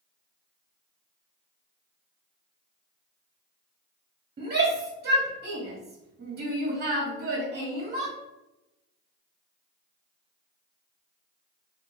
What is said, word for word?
Mister Penis, do you have good aim?